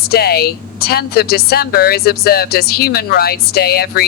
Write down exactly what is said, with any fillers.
Day, tenth of December is observed as Human Rights Day every